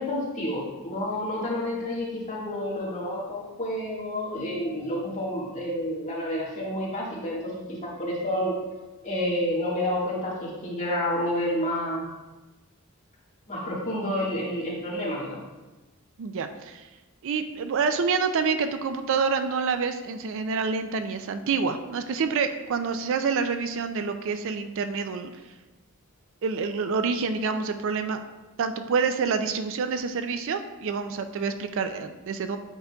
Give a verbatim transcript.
exhaustivo. No, no te monetario, quizás no lo he probado con juegos, eh, lo ocupo en la navegación muy básica, entonces quizás por eso eh, no me he dado cuenta si es que llega a un nivel más, más profundo el, el, el problema, ¿no? Ya. Y asumiendo también que tu computadora no la ves en general lenta ni es antigua, ¿no? Es que siempre cuando se hace la revisión de lo que es el internet o el, el, el origen, digamos, del problema, tanto puede ser la distribución de ese servicio, y vamos a, te voy a explicar desde